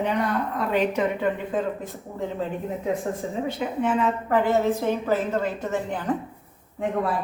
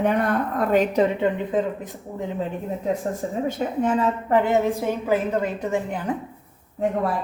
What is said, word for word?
അതിനാണ് ആ റേറ്റ് ഒരു ട്വൻറ്റി ഫൈവ് റുപ്പീസ് കൂടുതൽ മേടിക്കുന്നത് ടെസൽസിന്. പക്ഷേ ഞാൻ ആ പഴയ സെയിം പ്ലെയിൻ്റെ റേറ്റ് തന്നെയാണ് നിങ്ങൾക്ക് വാങ്ങി